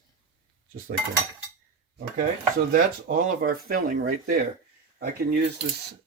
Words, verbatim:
just like that. Okay, so that's all of our filling right there. I can use this